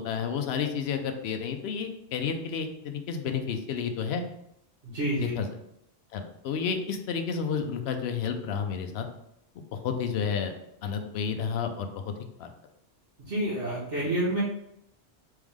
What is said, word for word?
होता है, वो सारी चीज़ें अगर दे रही हैं, तो ये करियर के लिए एक तरीके से बेनिफिशियल ही तो है, जी, जी। देखा जाए। है ना? तो ये इस तरीके से वो उनका जो है हेल्प रहा मेरे साथ, वो बहुत ही जो है आनंदमयी रहा और बहुत ही कारगर। जी अ, करियर में